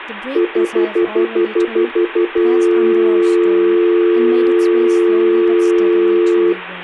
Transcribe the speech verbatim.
The brig, as I have already told, passed under our stern and made its way slowly but steadily to leeward.